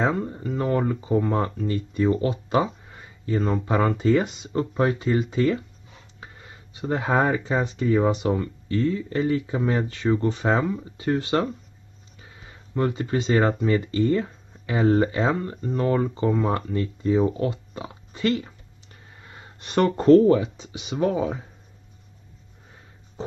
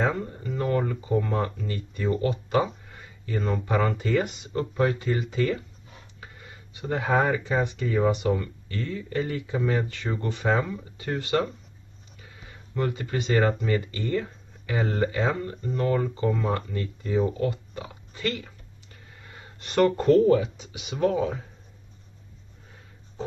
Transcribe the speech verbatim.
noll komma nittioåtta inom parentes upphöjt till t. Så det här kan jag skriva som y är lika med tjugofem tusen multiplicerat med e ln noll komma nittioåtta t. Så K ett svar